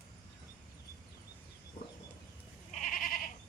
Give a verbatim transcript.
(no speech)